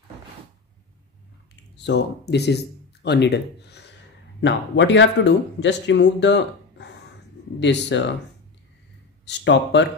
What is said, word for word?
So this is a needle. Now what you have to do, just remove the this uh, stopper